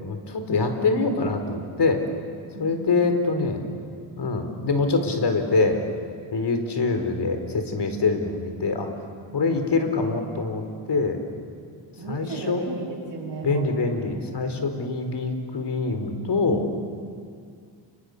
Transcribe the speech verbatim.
もうちょっとやってみようかなと思って、それで、えっとね、うん、で、もうちょっと調べて、で、YouTube で説明してるのを見て、あ、これいけるかもと思って、最初、便利ですよね。便利便利。最初 ビービー クリームと